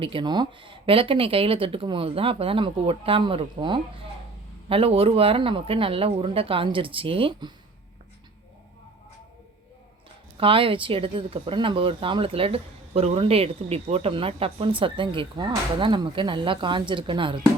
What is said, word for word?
பிடிக்கணும். விளக்கெண்ணெய் கையில் தொட்டுக்கும் போது தான் அப்போ தான் நமக்கு ஒட்டாமல் இருக்கும். நல்லா ஒரு வாரம் நமக்கு நல்லா உருண்டை காஞ்சிருச்சு. காய வச்சு எடுத்ததுக்கப்புறம் நம்ம ஒரு தாம்பளத்தில் ஒரு உருண்டை எடுத்து இப்படி போட்டோம்னா டப்புன்னு சத்தம் கேட்கும். அப்போ தான் நமக்கு நல்லா காஞ்சிருக்குன்னு அர்த்தம்.